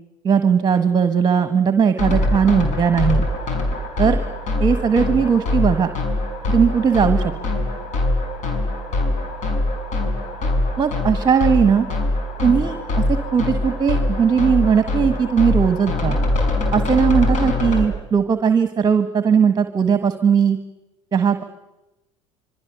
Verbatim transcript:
किंवा तुमच्या आजूबाजूला म्हणतात ना एखादं छान उद्यान आहे. तर ते सगळे तुम्ही गोष्टी बघा. तुम्ही कुठे जाऊ शकता. मग अशा वेळी ना, तुम्ही असे छोटे-छोटे म्हणजे मी म्हणत नाही की तुम्ही रोजच जा. असे ना म्हणतात ना, की लोकं काही सरळ उठतात आणि म्हणतात उद्यापासून मी चहा